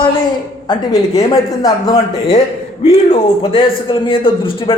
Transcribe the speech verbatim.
అంటే వీళ్ళకి ఏమవుతుంది అర్థం అంటే వీళ్ళు ఉపదేశకుల మీద దృష్టి